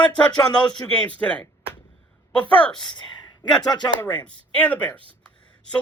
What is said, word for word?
I'm going to touch on those two games today. But first, we got to touch on the Rams and the Bears. So